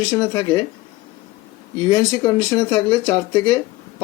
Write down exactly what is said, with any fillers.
কন্ডিশনে থাকে, ইউএনসি কন্ডিশনে থাকলে চার থেকে